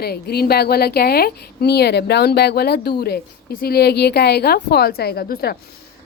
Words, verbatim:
Green bag वाला क्या है, नियर है, ब्राउन बैग वाला दूर है, इसीलिए ये क्या आएगा, फॉल्स आएगा। दूसरा